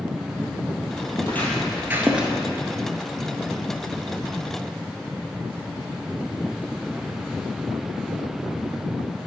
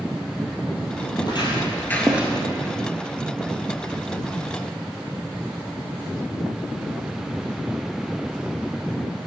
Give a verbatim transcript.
(no speech)